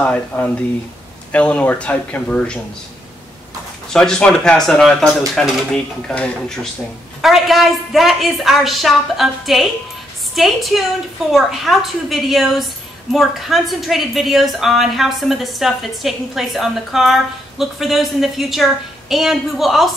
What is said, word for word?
on the Eleanor type conversions. So I just wanted to pass that on. I thought that was kind of unique and kind of interesting. All right, guys, that is our shop update. Stay tuned for how-to videos, more concentrated videos on how some of the stuff that's taking place on the car. Look for those in the future. And we will also